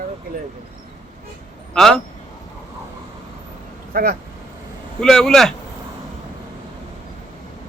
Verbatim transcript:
हा सांगा. उलय उलय